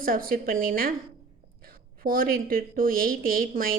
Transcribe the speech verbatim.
substitute பண்ணினா four into two eight, eight minus